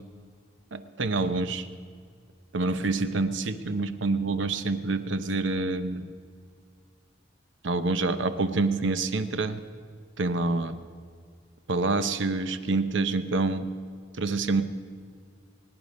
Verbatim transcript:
Ah, tenho alguns. Também não fui assim tanto sítio, mas quando vou gosto sempre de trazer eh, alguns. Já, há pouco tempo fui a Sintra, tem lá palácios, quintas, então trouxe assim.